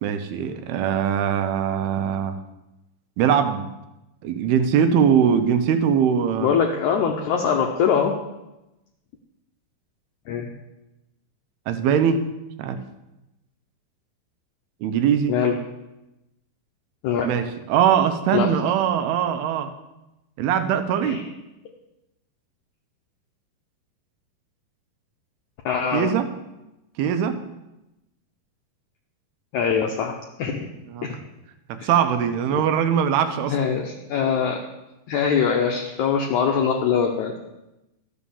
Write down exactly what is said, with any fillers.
ماشي. آه... بيلعب. جنسيته جنسيته بقول لك اه ما انت خلاص قربت له اهو. مم. اسباني، مش عارف. انجليزي. ماله. لا. ماشي. اه استنى. لا. اه اه اه اللاعب ده ايطالي. آه. كيزا. كيزا. ايوه صح. آه. كانت صعبة دي لأن هو الراجل ما بيلعبش أصلا. ماشي. آه. ايوه يا باشا، هو مش معروف ان هو في الاول فعلا.